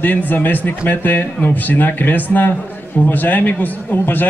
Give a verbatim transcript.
Един заместник кмете на община Кресна, уважаеми, уважаеми